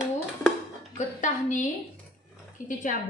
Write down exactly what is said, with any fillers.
getah nih, Kiki cabut.